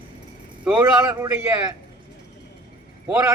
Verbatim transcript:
தொழிலாளர்களுடைய போராட்ட